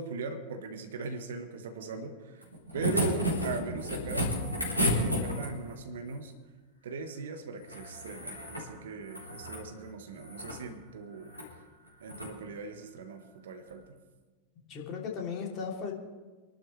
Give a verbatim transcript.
Julián, porque ni siquiera yo sé lo que está pasando, pero a menos acá faltan más o menos tres días para que se estrene, así que estoy bastante emocionado. No sé si en tu, en tu localidad ya se estrenó o todavía falta. Yo creo que también está faltando